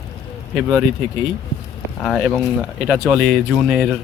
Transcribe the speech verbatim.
ফেব্রুয়ারি থেকেই এবং এটা চলে জুনের